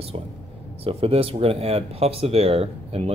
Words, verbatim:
this one. So for this, we're going to add puffs of air and